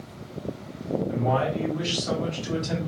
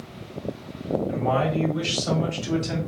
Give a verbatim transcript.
And why do you wish so much to attend